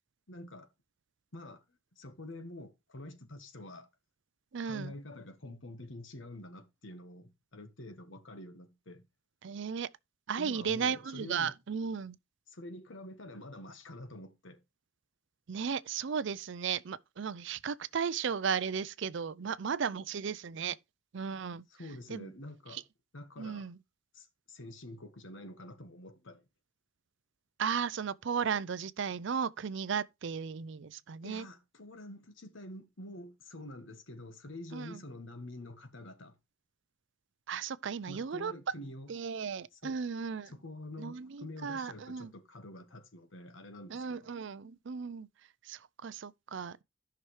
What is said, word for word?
なんかまあそこでもうこの人たちとはう考えん。方が根本的に違うんだなっていうのをある程度分かるようになって、えー、相今は入れないももうそれよりのが、うん。それに比べたらまだマシかなと思って。ね、そうですね。ま、まあ、比較対象があれですけど、ま、まだマシですね。うん。でも、そうですね。なんかひ、だからうん。す先進国じゃないのかなとも思ったり。ああ、そのポーランド自体の国がっていう意味ですかいやね。ー、ポーランド自体もそうなんですけど、それ以上にうん。その難民の方々、あ、そっか、今まあ、とあるヨーロッパっ国を、て、うそう、んうん。そこの難国民か、名を出しちゃうとちょっうん。と角が立つので、あれなんでうんすけど、うん。うん。そっかそっか。